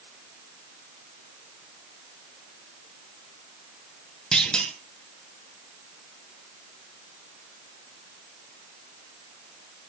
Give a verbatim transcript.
(no speech)